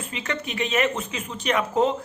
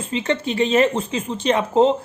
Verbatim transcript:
स्वीकृत की गई है उसकी सूची आपको